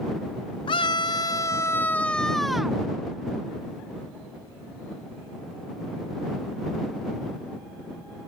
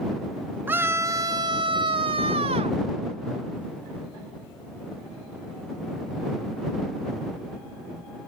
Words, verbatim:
(no speech)